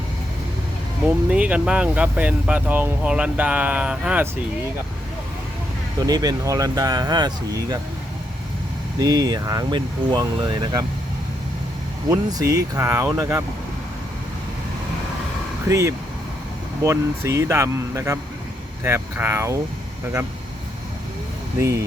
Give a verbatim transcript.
มุมนี้กันบ้างครับเป็นปลาทองฮอลันดาห้าสีครับตัวนี้เป็นฮอลันดาห้าสีครับนี่หางเป็นพวงเลยนะครับวุ้นสีขาวนะครับครีบบนสีดำนะครับแถบขาวนะครับนี่